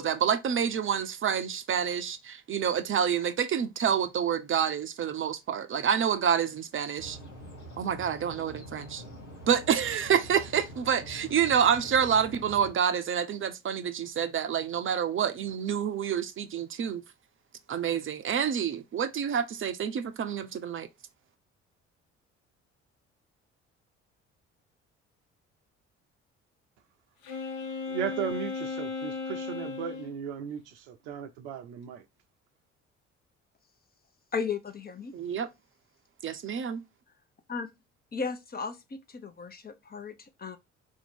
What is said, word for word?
that, but like the major ones, French, Spanish, you know, Italian, like they can tell what the word God is for the most part. Like I know what God is in Spanish. Oh my God, I don't know it in French. But but you know, I'm sure a lot of people know what God is, and I think that's funny that you said that. Like no matter what, you knew who you were speaking to. Amazing. Angie, what do you have to say? Thank you for coming up to the mic. You have to unmute yourself. Just push on that button and you unmute yourself down at the bottom of the mic. Are you able to hear me? Yep. Yes, ma'am. Uh, yes, so I'll speak to the worship part. Um,